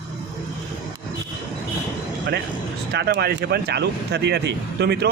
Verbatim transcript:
અને સ્ટાર્ટર મારી છે પણ ચાલુ થતી નથી. તો મિત્રો